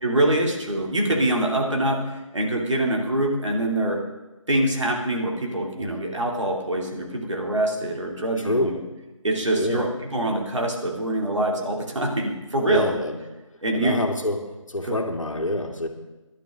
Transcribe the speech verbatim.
It really is true. You could be on the up and up and go get in a group, and then there are things happening where people, you know, get alcohol poisoning or people get arrested or drug dealing. True. It's just Yeah. you're, people are on the cusp of ruining their lives all the time, for real. Yeah. And And I you, have to, to a friend of mine, yeah. So